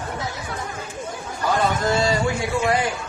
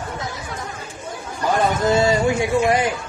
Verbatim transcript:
好，老师，问一下各位。